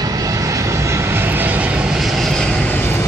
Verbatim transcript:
(no speech)